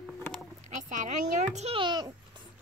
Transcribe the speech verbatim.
I sat on your tent.